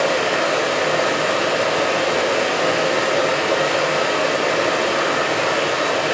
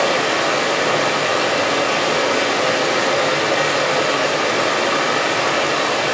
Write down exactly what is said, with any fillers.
(no speech)